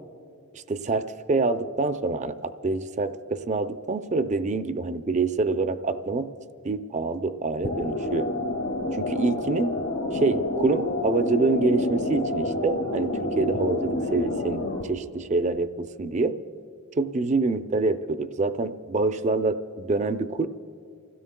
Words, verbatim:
İşte sertifikayı aldıktan sonra hani atlayıcı sertifikasını aldıktan sonra dediğin gibi hani bireysel olarak atlamak ciddi pahalı hale dönüşüyor. Çünkü ilkini şey kurum havacılığın gelişmesi için işte hani Türkiye'de havacılık sevilsin, çeşitli şeyler yapılsın diye çok cüzi bir miktarı yapıyordur. Zaten bağışlarla dönen bir kurum